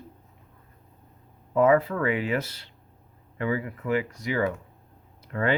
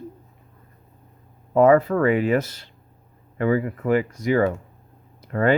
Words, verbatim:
R for radius, and we're going to click zero. All right.